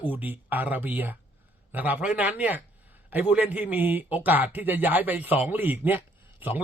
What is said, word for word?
อูดิอาระเบียนะครับเพราะฉะนั้นเนี่ยไอ้ผู้เล่นที่มีโอกาสที่จะย้ายไปสองลีกเนี่ยสอง